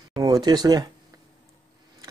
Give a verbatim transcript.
Вот, если